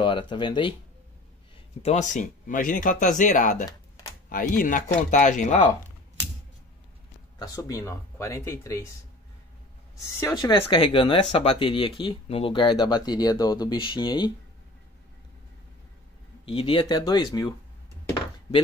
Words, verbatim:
hora, tá vendo aí? Então assim, imagine que ela tá zerada. Aí na contagem lá, ó, tá subindo, ó, quarenta e três. Se eu tivesse carregando essa bateria aqui, no lugar da bateria do, do bichinho aí, iria até dois mil.